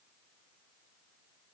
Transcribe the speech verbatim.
(no speech)